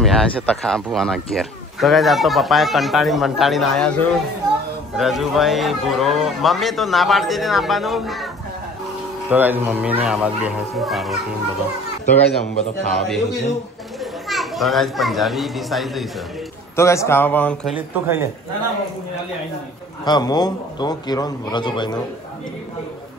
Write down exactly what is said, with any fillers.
यहाँ से तखा भुआना घेर तो गाइस आप तो पप्पा कंटाળી મંટાળીને આયા છો રજુભાઈ ભૂરો મમ્મી તો ના પાડતી હતી આપવાનું તો ગાઈસ મમ્મી ને આવાજ બેહે છે પાર્વતી બધો તો ગાઈસ અમે બધો ખાવા બેહે છે તો ગાઈસ પંજાબી ડીશ આવી ગઈ છે તો ગાઈસ ખાવા પાવાનું ખાઈ લે તું ખાઈ લે હા હું તો કિરણ રજુભાઈ નો